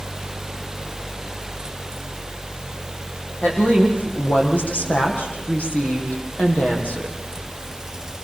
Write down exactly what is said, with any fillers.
At length one was dispatched, received, and answered.